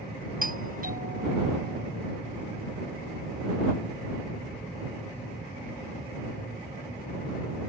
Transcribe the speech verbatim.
(no speech)